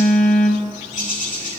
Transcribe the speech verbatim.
(no speech)